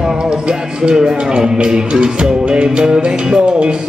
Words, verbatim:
Walls that surround me keep slowly moving close.